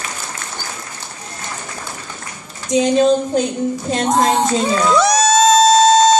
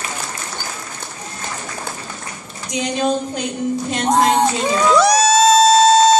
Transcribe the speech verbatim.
Daniel Clayton Canton Junior